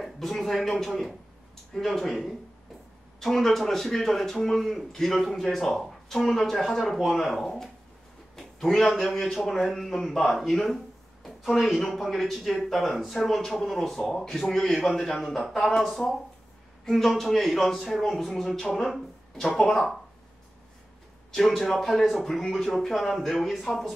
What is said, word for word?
무슨 무슨 행정청이 행정청이 청문 절차를 십 일 전에 청문 기일을 통지해서 청문 절차에 하자를 보완하여 동의한 내용의 처분을 했는 바 이는 선행 인용 판결의 취지에 따른 새로운 처분으로서 기속력이 일관되지 않는다. 따라서 행정청의 이런 새로운 무슨 무슨 처분은 적법하다. 지금 제가 판례에서 붉은 글씨로 표현한 내용이 사법부